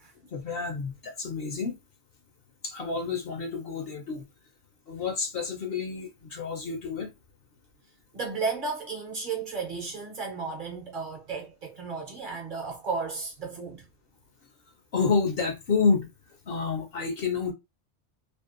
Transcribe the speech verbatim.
Japan, that's amazing. I've always wanted to go there too. What specifically draws you to it? The blend of ancient traditions and modern uh, tech technology, and uh, of course, the food. Oh, that food. Um, I can